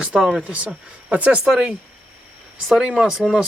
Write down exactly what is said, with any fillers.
ставитися. А це старий, старий масло у нас